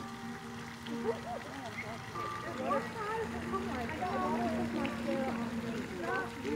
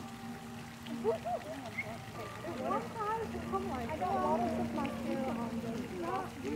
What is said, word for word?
I got a lot of mascara on.